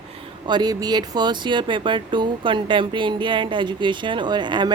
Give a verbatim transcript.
और ये BEd first year paper two contemporary India and education और एम